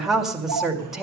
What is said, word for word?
house of a certain